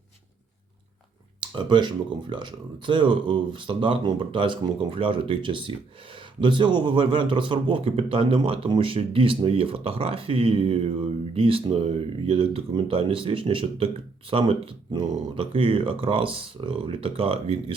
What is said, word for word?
Першому камуфляжу. Це в стандартному британському камуфляжі тих часів. До цього варіанту розфарбовки питань немає, тому що дійсно є фотографії, дійсно є документальні свідчення, що так, саме ну, такий окрас літака він існує.